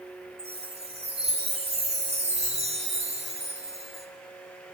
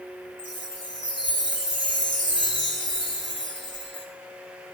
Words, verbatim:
(no speech)